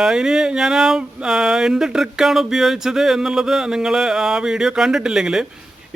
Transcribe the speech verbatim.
ഇനി ഞാൻ ആ എന്ത് ട്രിക്കാണ് ഉപയോഗിച്ചത് എന്നുള്ളത് നിങ്ങൾ ആ വീഡിയോ കണ്ടിട്ടില്ലെങ്കിൽ